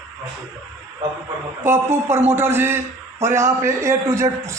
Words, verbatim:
Pappu promoter जी। और यहाँ पे ए टू जेड